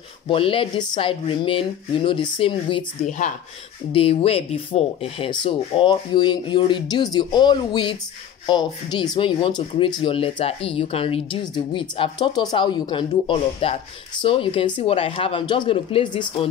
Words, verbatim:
but let this side remain, you know, the same width they have, they were before. Uh-huh. So, or you you reduce the whole width of this. When you want to create your letter E, you can reduce the width. I've taught us how you can do all of that. So you can see what I have. I'm just going to place this on